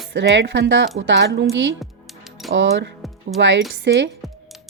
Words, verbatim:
red फंदा उतार लूँगी और वाइट से